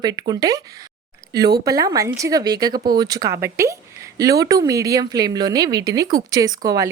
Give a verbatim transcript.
పెట్టుకుంటే లోపల మంచిగా వేగకపోవచ్చు, కాబట్టి లో టు మీడియం ఫ్లేమ్లోనే వీటిని కుక్ చేసుకోవాలి.